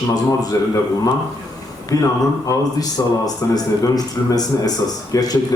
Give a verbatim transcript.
Mazumat üzerinde bulunan binanın ağız diş sağlığı hastanesine dönüştürülmesine esas gerçekleştirilmiştir.